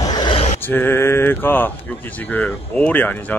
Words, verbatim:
제가 여기 지금 오월이 아니잖아.